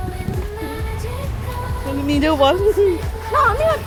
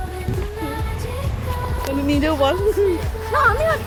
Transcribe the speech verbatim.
নিজেও বল না আমি